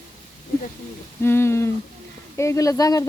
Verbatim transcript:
হুম এইগুলো জায়গার